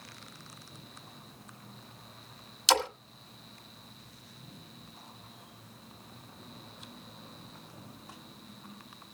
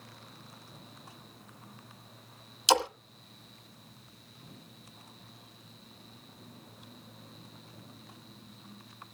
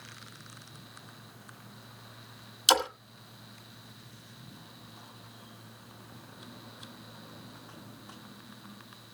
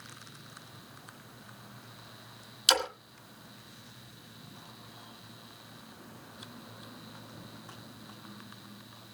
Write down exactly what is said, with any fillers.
(no speech)